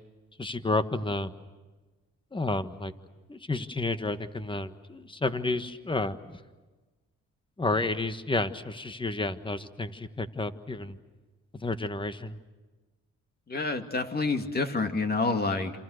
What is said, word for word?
So she grew up in the, um, like, she was a teenager, I think, in the seventies uh, or eighties. Yeah, and so she, she was, yeah, that was the thing she picked up even with her generation. Yeah, it definitely is different, you know, like